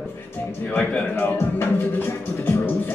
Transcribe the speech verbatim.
Do you like that or no?